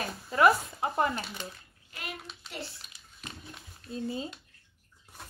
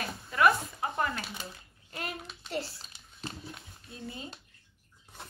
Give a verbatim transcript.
Terus apa nih, Bro? And this. Ini